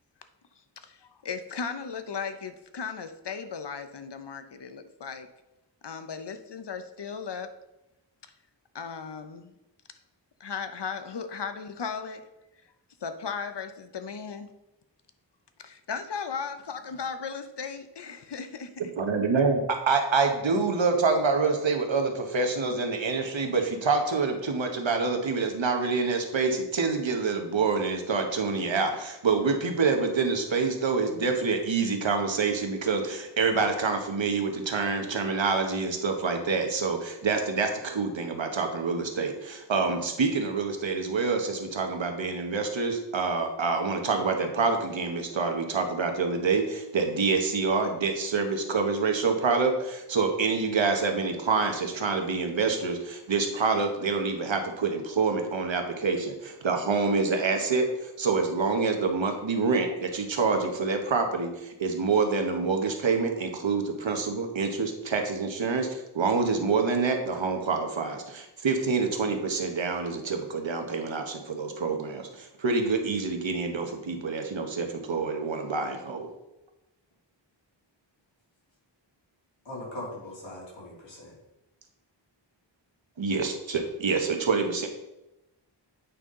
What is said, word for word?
It's kind of look like it's kind of stabilizing the market, it looks like. Um, but listings are still up. Um, how, how, who, how do you call it? Supply versus demand. Don't y'all love talking about real estate? I, I do love talking about real estate with other professionals in the industry, but if you talk to it too much about other people that's not really in that space, it tends to get a little boring and start tuning you out. But with people that within the space, though, it's definitely an easy conversation because everybody's kind of familiar with the terms, terminology, and stuff like that. So that's the that's the cool thing about talking real estate. Um, speaking of real estate as well, since we're talking about being investors, uh, I want to talk about that product again, Miz Starter. We talked about the other day, that D S C R, debt service coverage ratio product. So if any of you guys have any clients that's trying to be investors, this product, they don't even have to put employment on the application. The home is an asset. So as long as the monthly rent that you're charging for that property is more than the mortgage payment, includes the principal, interest, taxes, insurance, as long as it's more than that, the home qualifies. fifteen to twenty percent down is a typical down payment option for those programs. Pretty good, easy to get in though for people that's, you know, self-employed and want to buy and hold. On the comfortable side, twenty percent. Yes, so, yes, so twenty percent.